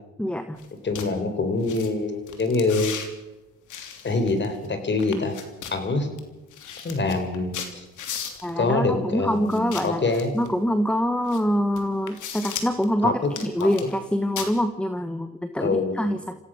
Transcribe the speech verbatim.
Dạ. Nói chung là nó cũng giống như cái gì ta, người ta kêu gì ta, ẩn làm à, có nó, được nó cũng không có gọi là okay. Nó cũng không có sao ta, nó cũng không có cái thương hiệu riêng casino đúng không, nhưng mà mình tự biết thôi hay sao?